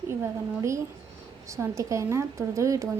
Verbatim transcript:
ಇವಾಗ ನೋಡಿ ಸೌತೆಕಾಯಿನ ತುರಿದು ಇಟ್ಕೊಂಡು